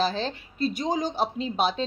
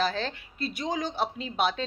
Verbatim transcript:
है कि जो लोग अपनी बातें